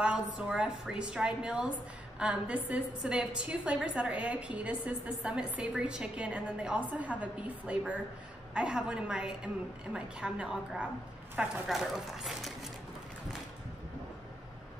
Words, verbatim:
Wild Zora freeze-dried meals. Um, this is, so they have two flavors that are A I P. This is the Summit Savory Chicken, and then they also have a beef flavor. I have one in my, in, in my cabinet I'll grab. In fact, I'll grab it real fast.